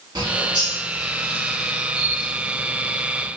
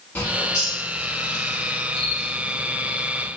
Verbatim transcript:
(no speech)